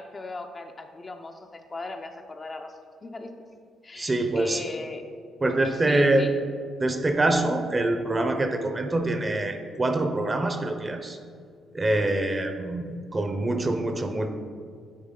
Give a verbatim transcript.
que veo aquí los mozos de escuadra me hace acordar a Rosa. Sí, pues, eh, pues de, este, sí, sí. de este caso, el programa que te comento tiene cuatro programas, creo que es, eh, con mucho, mucho, mucho